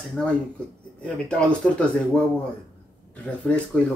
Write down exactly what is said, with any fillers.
cenaba y me aventaba dos tortas de huevo, refresco y lo